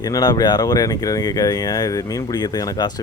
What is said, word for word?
என்னடா அப்படி அரைகுறையாக நிற்கிறேன்னு கேட்காதீங்க. இது மீன் பிடிக்கிறதுக்கான காஸ்ட்டு